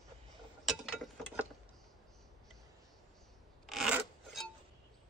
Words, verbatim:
(no speech)